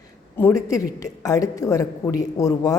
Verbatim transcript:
முடித்துவிட்டு அடுத்து வரக்கூடிய ஒரு வார